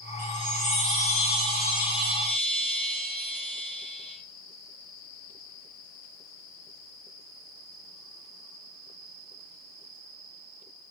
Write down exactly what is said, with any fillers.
(no speech)